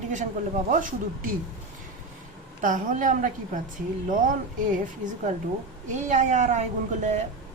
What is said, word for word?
Integration করলে পাবো শুধু টি। তাহলে আমরা কি পাচ্ছি, loan F is equal to এই আই আর আই গুণ করলে